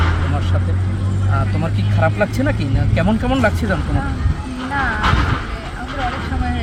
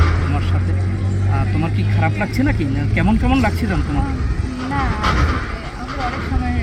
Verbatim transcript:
তোমার সাথে, তোমার কি খারাপ লাগছে নাকি, কেমন কেমন লাগছে তোমার? না, আমাদের অনেক সময়